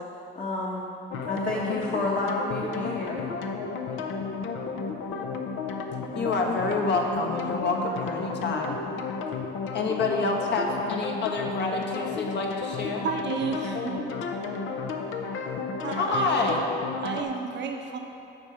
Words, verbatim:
Um, I thank you for allowing me to be here. You are very welcome, and you're welcome here anytime. Anybody else have any other gratitudes they'd like to share? Hi, Dave. Hi. I am grateful